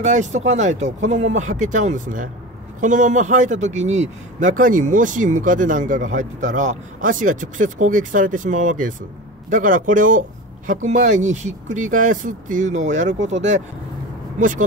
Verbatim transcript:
返しとかないとこのまま履けちゃうんですね。このまま履いた時に中にもしムカデなんかが入ってたら足が直接攻撃されてしまうわけです。だからこれを履く前にひっくり返すっていうのをやることで、もしこの